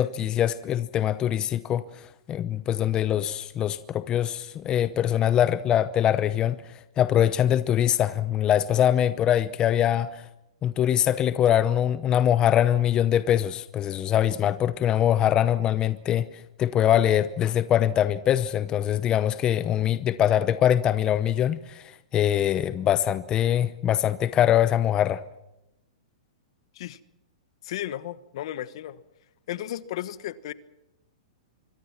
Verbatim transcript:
noticias el tema turístico, eh, pues donde los, los propios eh, personas la- la- de la región se aprovechan del turista. La vez pasada me vi por ahí que había un turista que le cobraron un- una mojarra en un millón de pesos. Pues eso es abismal porque una mojarra normalmente te puede valer desde cuarenta mil pesos. Entonces digamos que un, mi- de pasar de cuarenta mil a un millón, eh, bastante, bastante caro esa mojarra. Sí, sí, no, no me imagino. Entonces, por eso es que te